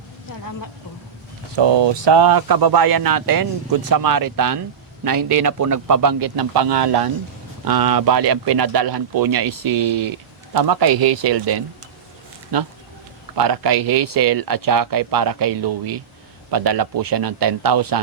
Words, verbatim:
So, sa kababayan natin, Good Samaritan, na hindi na po nagpabanggit ng pangalan, uh, bali ang pinadalhan po niya is si, tama, kay Hazel din, no? Para kay Hazel at saka kay, para kay Louie, padala po siya ng ten thousand.